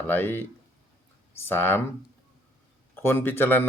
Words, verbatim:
อะไรสามคนพิจารณา